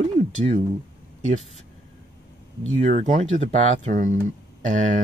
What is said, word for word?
What do you do if you're going to the bathroom and